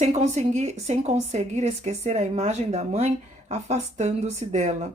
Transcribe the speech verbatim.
sem conseguir, sem conseguir esquecer a imagem da mãe afastando-se dela.